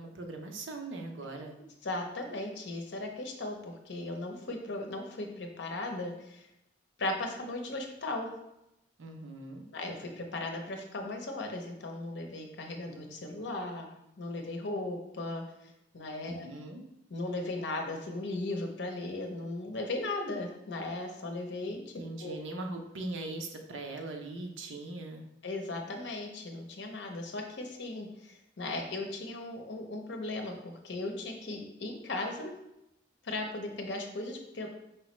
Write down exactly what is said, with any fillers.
Uma programação, né, agora. Exatamente, isso era a questão, porque eu não fui pro não fui preparada pra passar a noite no hospital. Uhum. Aí eu fui preparada pra ficar mais horas, então não levei carregador de celular, não levei roupa, né, Uhum. não levei nada, assim, um livro pra ler, não levei nada, né, só levei, Entendi, tipo nenhuma roupinha extra pra ela ali tinha? Exatamente, não tinha nada. Só que assim, né, eu tinha um um um problema, porque eu tinha que ir em casa pra poder pegar as coisas, porque eu